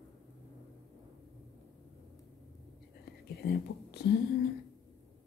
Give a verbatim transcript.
Quer ver um pouquinho.